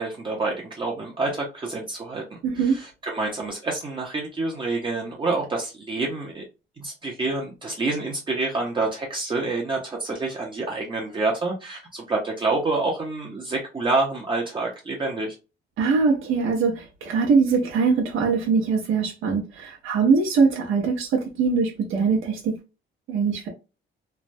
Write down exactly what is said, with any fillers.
helfen dabei, den Glauben im Alltag präsent zu halten. Mhm. Gemeinsames Essen nach religiösen Regeln oder auch das Leben äh, inspirieren, das Lesen inspirierender Texte erinnert tatsächlich an die eigenen Werte. So bleibt der Glaube auch im säkularen Alltag lebendig. Ah, okay, also gerade diese kleinen Rituale finde ich ja sehr spannend. Haben sich solche Alltagsstrategien durch moderne Technik eigentlich verändert?